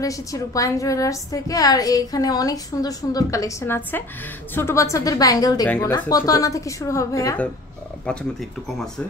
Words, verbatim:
এসেছি রূপায়ণ জুয়েলার্স থেকে। আর এখানে অনেক সুন্দর সুন্দর কালেকশন আছে। ছোট বাচ্চাদের ব্যাঙ্গেল দেখবো না, কত আনা থেকে শুরু হবে ভাইয়া? পাঁচ আনা থেকে একটু কম আছে,